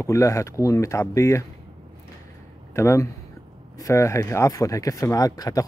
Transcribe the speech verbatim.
كلها هتكون متعبيه تمام. فعفوا هيكفي معاك، هتاخد